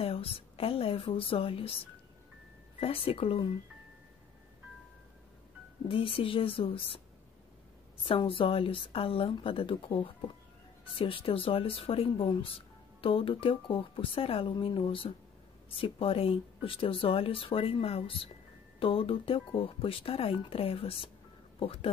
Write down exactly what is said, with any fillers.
céus, elevo os olhos. Versículo um. Disse Jesus: são os olhos a lâmpada do corpo. Se os teus olhos forem bons, todo o teu corpo será luminoso. Se, porém, os teus olhos forem maus, todo o teu corpo estará em trevas. Portanto,